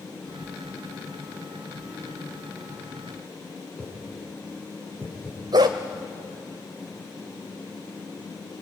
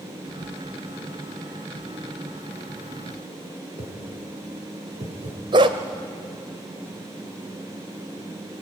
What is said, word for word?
(no speech)